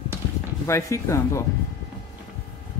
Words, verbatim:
vai ficando, ó.